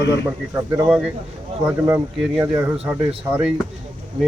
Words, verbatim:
ਬਣ ਕੇ ਕਰਦੇ ਰਵਾਂਗੇ। ਸੋ ਅੱਜ ਮੈਂ ਕੇਰੀਆਂ ਦੇ ਇਹੋ ਸਾਡੇ ਸਾਰੇ